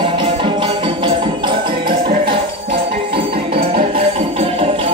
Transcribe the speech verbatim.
(no speech)